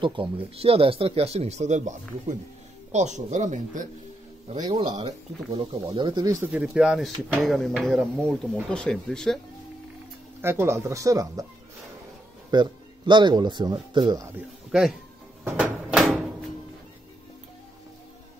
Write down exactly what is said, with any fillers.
comode sia a destra che a sinistra del barbecue, quindi posso veramente regolare tutto quello che voglio. Avete visto che i ripiani si piegano in maniera molto molto semplice. Ecco l'altra serranda per la regolazione dell'aria, ok?